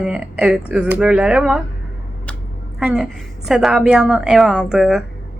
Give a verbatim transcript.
Yani evet üzülürler ama hani Seda bir yandan ev aldı.